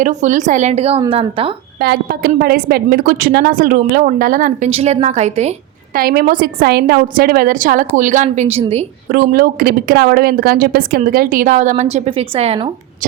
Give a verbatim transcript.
మీరు ఫుల్ సైలెంట్గా ఉందంతా. బ్యాగ్ పక్కన పడేసి బెడ్ మీద కూర్చున్నాను. అసలు రూమ్లో ఉండాలని అనిపించలేదు నాకైతే. టైం ఏమో సిక్స్ అయింది. అవుట్ సైడ్ వెదర్ చాలా కూల్గా అనిపించింది. రూమ్లో ఉక్కిరి బిక్కి రావడం ఎందుకని చెప్పేసి కిందకి వెళ్ళి టీ తాగుదామని చెప్పి ఫిక్స్ అయ్యాను.